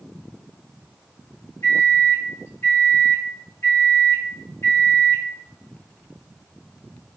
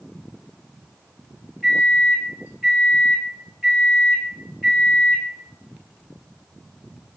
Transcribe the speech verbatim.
(no speech)